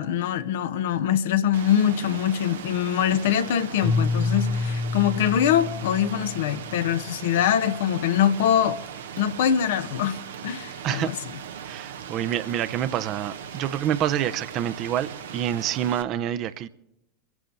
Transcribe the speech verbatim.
No, no, no, me estreso mucho, mucho y, y me molestaría todo el tiempo. Entonces, como que el ruido, audífonos y bye, pero la sociedad es como que no puedo, no puedo ignorarlo. Así. Uy, mira, mira que me pasa, yo creo que me pasaría exactamente igual y encima añadiría que